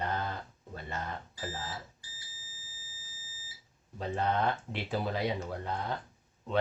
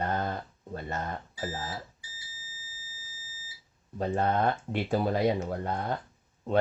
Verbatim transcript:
Wala, wala, wala. Wala. Dito mo lang yan. Wala.